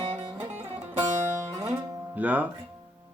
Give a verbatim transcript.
La